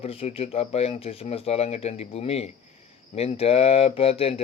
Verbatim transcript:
bersujud apa yang di semesta langit dan di bumi, min dabbatin